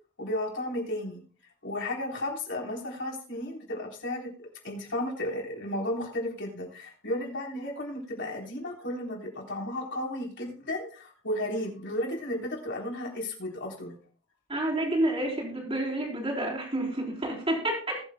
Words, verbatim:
وبيبقى طعم تاني، وحاجة بخمسة مثلًا خمس سنين بتبقى بسعر أنتِ فاهمة بتبقى الموضوع مختلف جدًا، بيقول لِك بقى إن هي كل ما بتبقى قديمة كل ما بيبقى طعمها قوي جدًا وغريب، لدرجة إن البيضة بتبقى لونها أسود أصلًا. آه زي الجبنة القريش بيقول لِك بيضتها